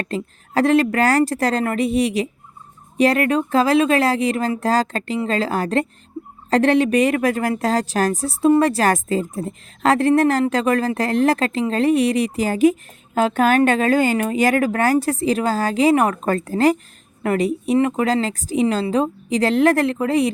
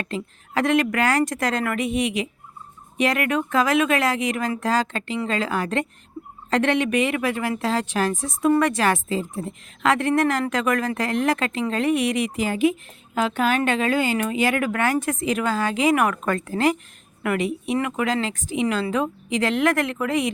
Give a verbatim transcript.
Cutting. ಅದರಲ್ಲಿ branch ಥರ ನೋಡಿ ಹೀಗೆ ಎರಡು ಕವಲುಗಳಾಗಿ ಇರುವಂತಹ ಕಟ್ಟಿಂಗ್ಗಳು ಆದರೆ ಅದರಲ್ಲಿ ಬೇರು ಬರುವಂತಹ ಚಾನ್ಸಸ್ ತುಂಬ ಜಾಸ್ತಿ ಇರ್ತದೆ. ಆದ್ದರಿಂದ ನಾನು ತಗೊಳ್ಳುವಂಥ ಎಲ್ಲ ಕಟ್ಟಿಂಗ್ಗಳು ಈ ರೀತಿಯಾಗಿ ಕಾಂಡಗಳು ಏನು ಎರಡು ಬ್ರಾಂಚಸ್ ಇರುವ ಹಾಗೆ ನೋಡ್ಕೊಳ್ತೇನೆ. ನೋಡಿ ಇನ್ನು ಕೂಡ ನೆಕ್ಸ್ಟ್ ಇನ್ನೊಂದು ಇದೆಲ್ಲದಲ್ಲಿ ಕೂಡ ಈ